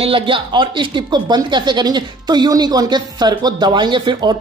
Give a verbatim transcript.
लग गया। और इस टिप को बंद कैसे करेंगे, तो यूनिकॉर्न के सर को दबाएंगे, फिर ऑटो